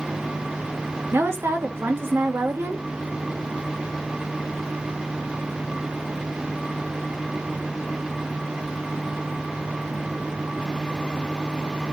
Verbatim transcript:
Knowest thou that blunt is nigh well again?